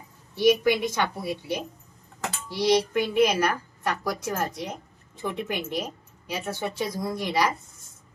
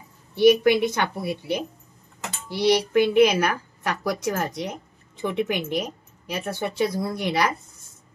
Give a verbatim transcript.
ही एक पेंडी छापून घेतली. ही एक पेंडी आहे ना चाकवतची भाजी आहे, छोटी पेंडी आहे. याचा स्वच्छ धुवून घेणार.